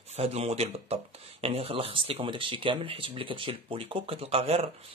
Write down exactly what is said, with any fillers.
في هذا الموديل بالضبط. يعني لخصت لكم هذاك الشيء كامل، حيت ملي كتمشي للبوليكوب كتلقى غير